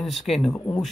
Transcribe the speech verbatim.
in the skin of all